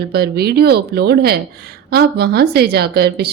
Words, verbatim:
पर video upload है, आप वहां से जाकर